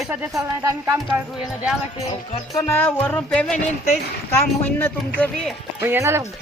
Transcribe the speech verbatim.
पैसा देसाल नाही आम्ही काम करतो यांना द्यावं लागते. करतो ना वरून पेमेंट येईन तेच काम होईल ना तुमचं बी. पण येणार